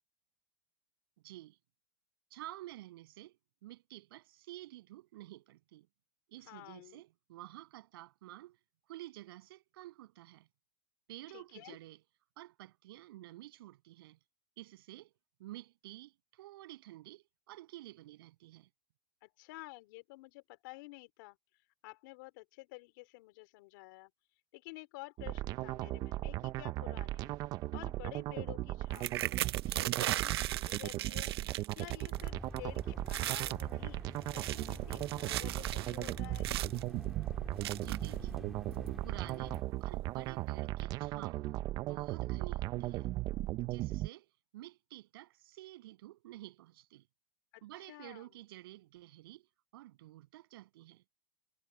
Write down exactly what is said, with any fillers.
जी, छांव में रहने से मिट्टी पर सीधी धूप नहीं पड़ती। इस वजह हाँ, से वहां का तापमान खुली जगह से कम होता है। पेड़ों ठीक की है। जड़ें और पत्तियां नमी छोड़ती हैं। इससे मिट्टी थोड़ी ठंडी और गीली बनी रहती है। अच्छा, ये तो मुझे पता ही नहीं था। आपने बहुत अच्छे तरीके से मुझे समझाया। लेकिन एक और प्रश्न था मेरे मन में कि क्या पुराने और बड़े पेड़ों की छाँव से मिट्टी भी ठंडी रहती है या ये सिर्फ पेड़ के आकार से नहीं, बल्कि उसके गुणों से भी होता है? जी देखिए, पुराने और बड़े पेड़ की छांव बहुत घनी होती है, जिससे मिट्टी तक सीधी धूप नहीं पहुंचती। बड़े अच्छा, पेड़ों की जड़ें गहरी और दूर तक जाती हैं।